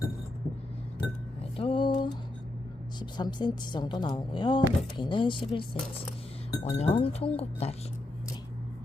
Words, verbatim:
그래도 십삼 센티미터 정도 나오고요. 높이는 십일 센티미터. 원형 통굽다리. 네.